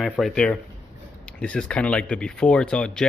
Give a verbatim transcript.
knife right there. This is kind of like the before. It's all jet.